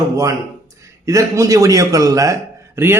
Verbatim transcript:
One. இதற்கு முந்தைய வீடியோக்களில் ரியல்